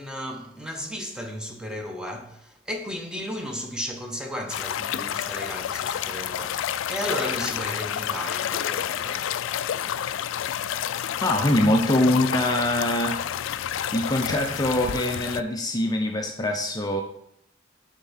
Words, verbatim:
una svista di un supereroe e quindi lui non subisce conseguenze dal punto di vista legale di questo supereroe e allora lui si vuole vendicare. Ah, quindi molto un uh, il concetto che nella D C veniva espresso